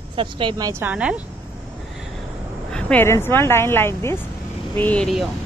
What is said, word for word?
subscribe my channel. Parents, one line like this video.